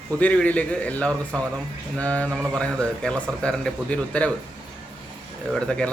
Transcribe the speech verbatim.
പുതിയൊരു വീഡിയോയിലേക്ക് എല്ലാവർക്കും സ്വാഗതം. ഇന്ന് നമ്മൾ പറയുന്നത് കേരള സർക്കാരിൻ്റെ പുതിയൊരു ഉത്തരവ്. ഇവിടുത്തെ കേരള